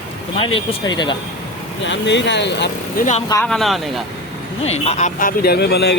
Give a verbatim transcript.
तुम्हारे लिए कुछ खरीदेगा? हम नहीं खाएंगे। नहीं हम कहाँ खाना बनेगा? नहीं आप आप इधर में बनाएगा।